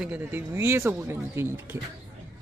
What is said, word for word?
생겼는데 위에서 보면 이게 이렇게